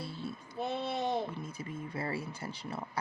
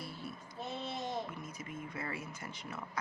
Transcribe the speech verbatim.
we need to be very intentional.